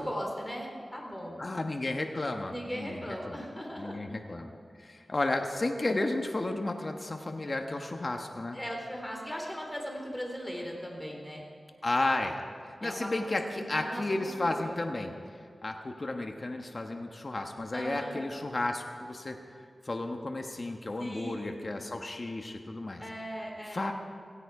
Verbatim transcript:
Gosta, né? Tá bom. Ah, ninguém reclama, Ninguém ninguém reclama. reclama, ninguém reclama. Olha, sem querer a gente falou de uma tradição familiar que é o churrasco, né. É, o churrasco. E eu acho que é uma tradição muito brasileira também, né. Ah, é. Né, É se uma bem que coisa, aqui assim, da aqui nossa eles fazem cultura. também. A cultura americana, eles fazem muito churrasco, mas aí é Aham. aquele churrasco que você falou no comecinho, que é o hambúrguer, Sim. que é a salsicha e tudo mais. É, é. Fa